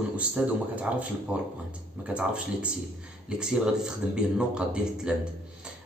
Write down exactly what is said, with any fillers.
استاذ وما كتعرفش الباوربوينت، ما كتعرفش ليكسيل. ليكسيل غادي تخدم به النقط ديال التلامذه.